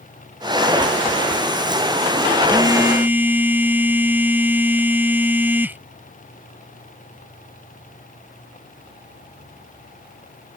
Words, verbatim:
(no speech)